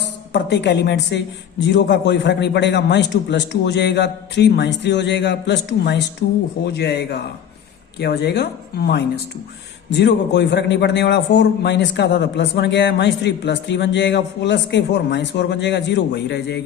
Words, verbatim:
प्रत्येक एलिमेंट से जीरो का कोई फर्क नहीं पड़ेगा। माइनस टू प्लस टू हो जाएगा, थ्री माइनस थ्री हो जाएगा, प्लस टू माइनस टू हो जाएगा, क्या हो जाएगा माइनस टू। जीरो का कोई फर्क नहीं पड़ने वाला, फोर माइनस का था तो प्लस बन गया है, माइनस थ्री प्लस थ्री बन जाएगा, प्लस के फोर माइनस फोर बन जाएगा, जीरो वही रह जाएगी।